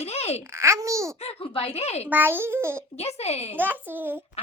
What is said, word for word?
বাইরে আমি বাইরে বাইরে গেছে গেছে